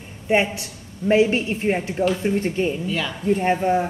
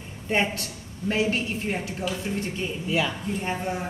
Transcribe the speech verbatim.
that maybe if you had to go through it again, yeah. you'd have a